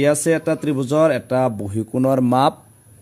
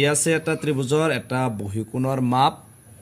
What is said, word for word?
আছে এটা ত্ৰিভুজৰ এটা বহিকোণৰ মাপ